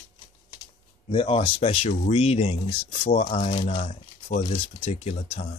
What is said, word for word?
there are special readings for I and I for this particular time.